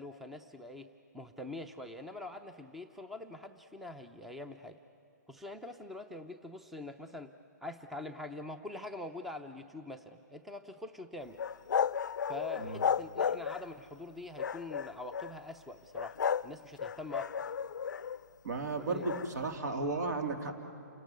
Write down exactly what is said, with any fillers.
فناس تبقى ايه مهتميه شويه. انما لو قعدنا في البيت في الغالب ما حدش فينا هي... هيعمل حاجه. خصوصا انت مثلا دلوقتي لو جيت تبص انك مثلا عايز تتعلم حاجه جديده، ما هو كل حاجه موجوده على اليوتيوب مثلا، انت ما بتدخلش وتعمل. فحته ان احنا عدم الحضور دي هيكون عواقبها اسوأ بصراحه، الناس مش هتهتم اكتر. ما برضه بصراحه هو اه عندك حق،